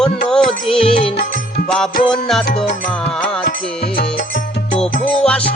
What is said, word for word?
কোনদিন পাবো না তোমাকে, তবু আশা